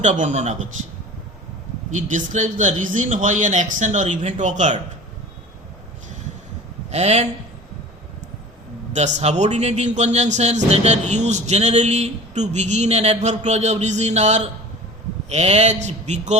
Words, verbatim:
বর্ণনা করছে। It describes the reason why an action or event occurred, and the subordinating conjunctions that are used generally to begin an adverb clause of reason are as, because,